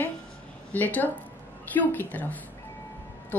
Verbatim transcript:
Letter Q की तरफ।